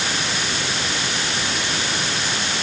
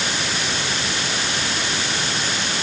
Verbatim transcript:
(no speech)